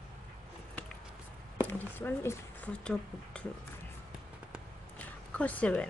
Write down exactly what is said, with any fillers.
This one is photo book too. Course seven.